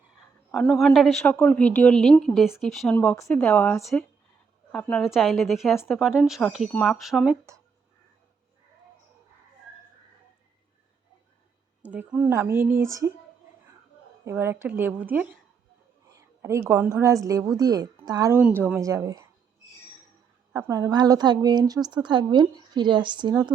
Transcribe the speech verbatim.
অন্নভাণ্ডারের সকল ভিডিওর link description বক্সে দেওয়া আছে, আপনারা চাইলে দেখে আসতে পারেন সঠিক মাপ সমেত। দেখুন নামিয়ে নিয়েছি। এবার একটা লেবু দিয়ে, আর এই গন্ধরাজ লেবু দিয়ে দারুণ জমে যাবে। আপনারা ভালো থাকবেন, সুস্থ থাকবেন। ফিরে আসছি নতুন